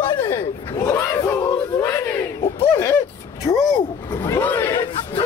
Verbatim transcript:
Money! Guess who's winning? Well, bullets, true! Bullets!